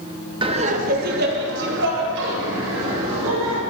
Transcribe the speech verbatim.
(no speech)